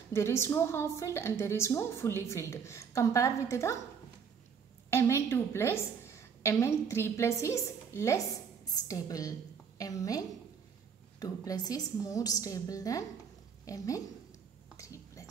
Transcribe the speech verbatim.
There is no half filled and there is no fully filled. Compare with the M N two plus. M N three plus is less stable. M N two plus is more stable than M N three plus.